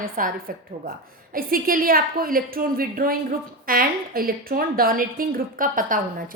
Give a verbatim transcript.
सार इफेक्ट होगा। इसी के लिए आपको electron withdrawing group and electron donating group का पता होना चाहिए।